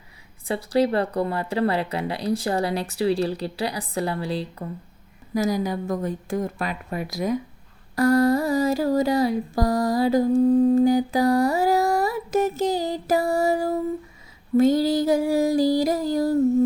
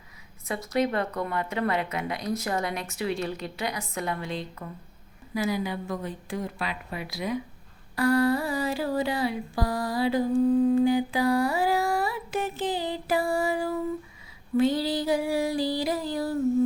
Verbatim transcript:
Subscribe ആക്കുക മാത്രം മറക്കണ്ട. ഇൻഷാല്ല நெக்ஸ்ட் வீடியோல கிட்ட அஸ்ஸலாமு அலைக்கும். நான் அந்த அப்போ வைத்து ஒரு பாட்டு பாடுறேன். ആരൊരാൾ പാടുന്ന താരാട്ട് കേട്ടാലും മിഴികൾ നിറയും